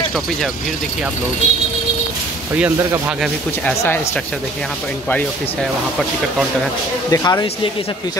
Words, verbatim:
Stoppage है, भीड़ देखिए आप लोग। और ये अंदर का भाग है, अभी कुछ ऐसा है स्ट्रक्चर देखिए। यहाँ पर इंक्वायरी ऑफिस है, वहाँ पर टिकट काउंटर है, दिखा रहे हो इसलिए कि सब फ्यूचर